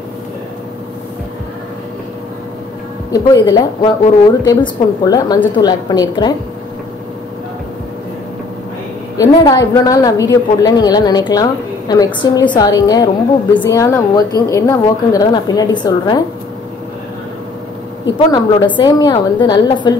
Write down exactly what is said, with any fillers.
இப்போ இதில் ஒரு ஒரு டேபிள் ஸ்பூன் போல் மஞ்சத்தூள் ஆட் பண்ணியிருக்கிறேன். என்னடா இவ்வளோ நாள் நான் வீடியோ போடல நீங்கள் எல்லாம் நினைக்கலாம். ஐம் எக்ஸ்ட்ரீம்லி சாரிங்க. ரொம்ப பிஸியான ஒர்க்கிங். என்ன ஒர்க்குங்கிறத நான் பின்னாடி சொல்கிறேன். இப்போ நம்மளோட சேமியா வந்து நல்லா ஃபில்